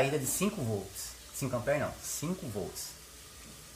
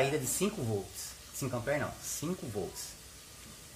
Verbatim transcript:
Carga de cinco volts. cinco amperes não, cinco volts.